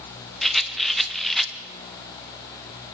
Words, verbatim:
(no speech)